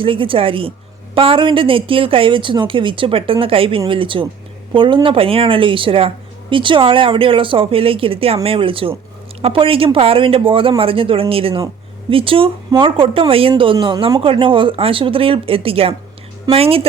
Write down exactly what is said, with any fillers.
ിലേക്ക് ചാരി. പാറുവിൻ്റെ നെറ്റിയിൽ കൈവച്ച് നോക്കി വിച്ചു പെട്ടെന്ന് കൈ പിൻവലിച്ചു. പൊള്ളുന്ന പനിയാണല്ലോ ഈശ്വര. വിച്ചു ആളെ അവിടെയുള്ള സോഫയിലേക്ക് ഇരുത്തി അമ്മയെ വിളിച്ചു. അപ്പോഴേക്കും പാറുവിൻ്റെ ബോധം മറിഞ്ഞു തുടങ്ങിയിരുന്നു. വിച്ചു, മോൾ കൊട്ടും വയ്യെന്ന് തോന്നുന്നു, നമുക്കുടനെ ആശുപത്രിയിൽ എത്തിക്കാം. മയങ്ങി